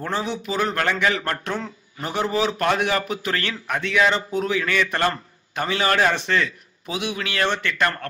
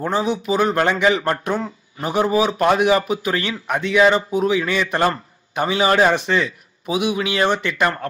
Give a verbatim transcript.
உணவுப் பொருள் வழங்கல் மற்றும் நுகர்வோர் பாதுகாப்புத் துறையின் அதிகாரப்பூர்வ இணையதளம் தமிழ்நாடு அரசு பொது விநியோக திட்டம்